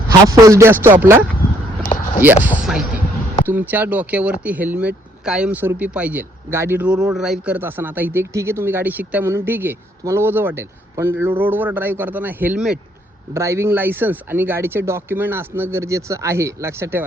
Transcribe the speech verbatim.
हा first day असतो आपला. यस, माहिती. तुमच्या डोक्यावरती हेल्मेट कायमस्वरूपी पाहिजे. गाडी रोडवर ड्राईव्ह करत असताना, आता इथे ठीक आहे तुम्ही गाडी शिकताय म्हणून ठीक आहे तुम्हाला ओझं वाटेल, पण रोडवर ड्राईव्ह करताना हेल्मेट, ड्रायव्हिंग लायसन्स आणि गाडीचे डॉक्युमेंट असणं गरजेचं आहे, लक्षात ठेवा.